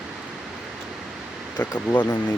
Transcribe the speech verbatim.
Так обладнаний